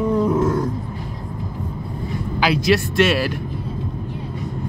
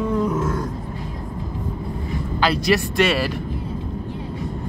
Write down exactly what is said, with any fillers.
I just did.